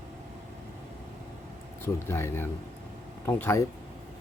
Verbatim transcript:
ส่วนใหญ่เนี่ยต้องใช้